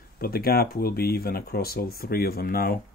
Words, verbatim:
but the gap will be even across all three of them now.